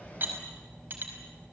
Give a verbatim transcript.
(no speech)